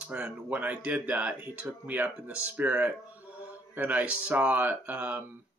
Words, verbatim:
And when I did that, he took me up in the spirit, and I saw um,